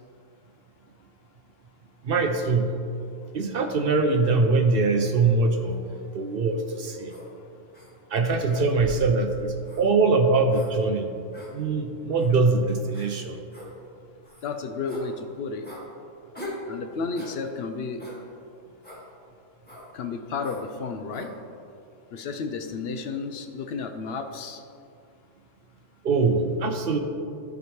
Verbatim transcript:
Mine too. It's hard to narrow it down when there is so much of the world to see. I try to tell myself that it's all about the journey, mm, not just the destination. That's a great way to put it. And the planning itself can be can be part of the fun, right? Researching destinations, looking at maps. Oh, absolutely.